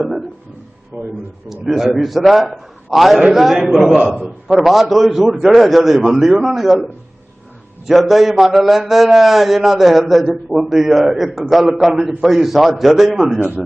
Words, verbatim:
ਵਿਸਰਾ ਆਏ ਪ੍ਰਭਾਤ ਪ੍ਰਭਾਤ ਹੋਈ ਸੂਟ ਚੜਿਆ ਜਦ ਹੀ ਮੰਨ ਲਈ ਉਹਨਾਂ ਨੇ ਗੱਲ, ਜਦ ਹੀ ਮੰਨ ਲੈਂਦੇ ਨੇ ਜਿਹਨਾਂ ਦੇ ਹਿਰਦੇ ਚ ਹੁੰਦੀ ਹੈ ਇੱਕ ਗੱਲ ਕੰਨ ਚ ਪਈ ਸਾਥ ਜਦ ਹੀ ਮੰਨ ਜਾਂਦੇ।